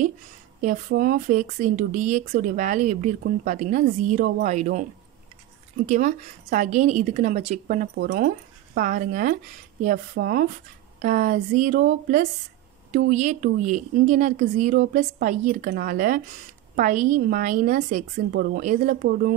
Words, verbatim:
f of x into dx உடைய value எப்படி இருக்குன்னு பார்த்தீங்கன்னா ஜீரோவாக ஆகிடும். ஓகேவா? ஸோ அகெயின் இதுக்கு நம்ம செக் பண்ண போகிறோம். பாருங்கள், F of zero plus two A two ஏ இங்கே என்ன இருக்குது, ஜீரோ ப்ளஸ் பை இருக்கனால பை மைனஸ் எக்ஸ்ன்னு போடுவோம். எதில் போடுவோம்?